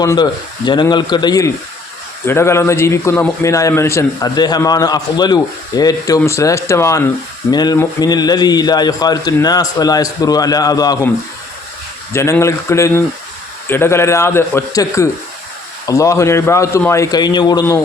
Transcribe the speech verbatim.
കൊണ്ട് ജനങ്ങൾക്കിടയിൽ ഇടകലർന്ന് ജീവിക്കുന്ന മുഅ്മിനായ മനുഷ്യൻ അദ്ദേഹമാണ് അഫ്ളലു ഏറ്റവും ശ്രേഷ്ഠവാൻ മിനൽ മുഅ്മിനിൽ ലദീ ലാ യുഖാലിത്തുൻ നാസ് വലാ യസ്ബിറു അലാ അദാഹും ജനങ്ങൾക്കിടയിൽ ഇടകലരാതെ ഒറ്റക്ക് അല്ലാഹുവിനെ ഇബാദത്തുമായി കഴിഞ്ഞുകൂടുന്നു